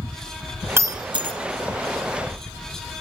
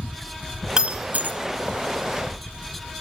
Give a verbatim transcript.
(no speech)